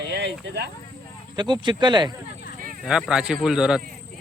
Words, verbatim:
ते खूप चिक्कल आहे. हा प्राची फुल जोरात